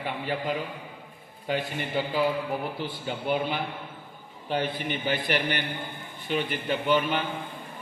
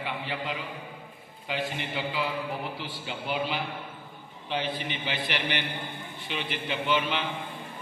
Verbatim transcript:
कामयाब ताइसिनी doctor बबतुस Debbarma ताइसिनी vice chairman Surjit Debbarma